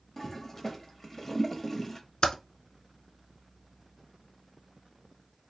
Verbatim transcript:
(no speech)